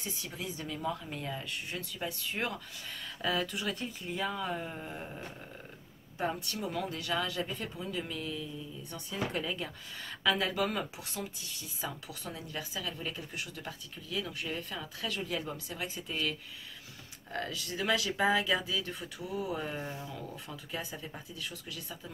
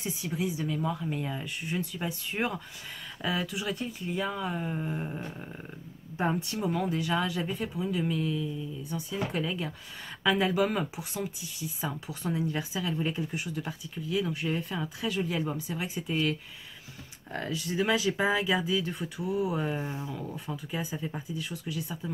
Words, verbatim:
C'est Cybris de mémoire, mais euh, je, je ne suis pas sûre. Euh, toujours est-il qu'il y a euh, bah, un petit moment déjà, j'avais fait pour une de mes anciennes collègues un album pour son petit-fils. Hein, pour son anniversaire, elle voulait quelque chose de particulier, donc je lui avais fait un très joli album. C'est vrai que c'était... Euh, c'est dommage, j'ai pas gardé de photos. Euh, enfin, en tout cas, ça fait partie des choses que j'ai certainement